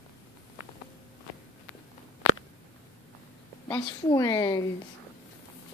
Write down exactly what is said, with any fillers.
Best friends.